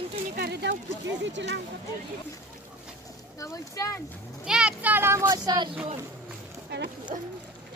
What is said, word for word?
Unii care dau câte zece la-am făcut. La mulți ani! Neața la moș ajun!